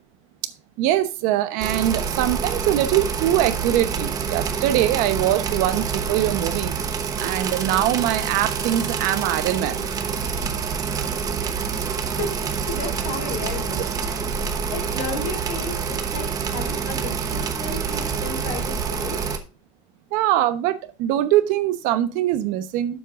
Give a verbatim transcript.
Yes, uh, and sometimes a little too accurately. Yesterday, I watched one superhero movie, and now my app thinks I'm Iron Man. That's how A I works. Like earlier we like having a description inside the code. Yeah, but don't you think something is missing?